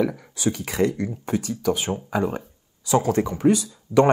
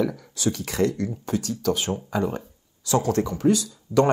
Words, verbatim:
ce qui crée une petite tension à l'oreille. Sans compter qu'en plus, dans la